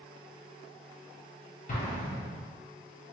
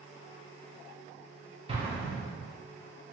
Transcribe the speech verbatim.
(no speech)